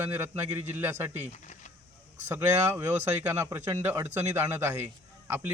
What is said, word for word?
आणि रत्नागिरी जिल्ह्यासाठी सगळ्या व्यावसायिकांना प्रचंड अडचणीत आणत आहे। आपली